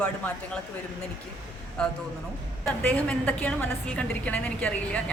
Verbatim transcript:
ഒരുപാട് മാറ്റങ്ങളൊക്കെ വരുമെന്ന് എനിക്ക് തോന്നുന്നു. അദ്ദേഹം എന്തൊക്കെയാണ് മനസ്സിൽ കണ്ടിരിക്കണമെന്ന് എനിക്കറിയില്ല.